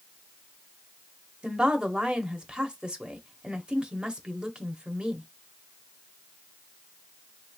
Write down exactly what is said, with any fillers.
Simba the lion has passed this way, and I think he must be looking for me.